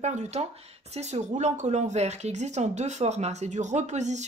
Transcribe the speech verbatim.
plupart du temps, c'est ce roulant collant vert qui existe en deux formats. C'est du repositionnement